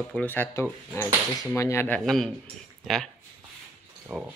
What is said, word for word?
dua puluh satu. Nah, jadi semuanya ada enam ya. Tuh.